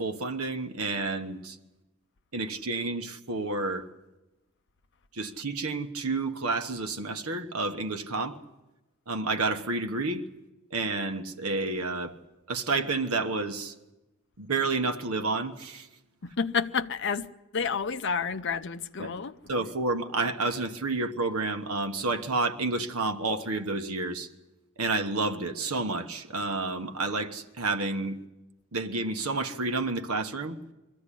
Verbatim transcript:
full funding, and in exchange for just teaching two classes a semester of English Comp, um, I got a free degree and a, uh, a stipend that was barely enough to live on. As they always are in graduate school. So for I, I was in a three-year program, um, so I taught English Comp all three of those years, and I loved it so much. Um, I liked having, they gave me so much freedom in the classroom,